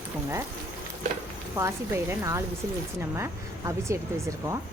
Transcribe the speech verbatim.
பாசிப்பயிரை நாலு விசில் வச்சு நம்ம அவிச்சு எடுத்து வச்சுருக்கோம்.